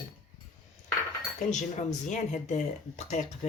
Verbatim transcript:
كنجمعوا مزيان هاد الدقيق